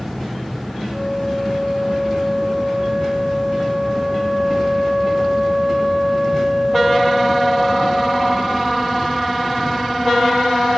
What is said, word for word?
(no speech)